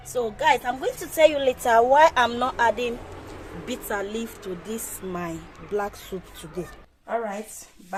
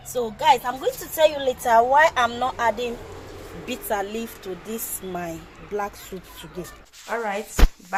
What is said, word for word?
So guys, I'm going to tell you later why I'm not adding bitter leaf to this my black soup today. All right, bye.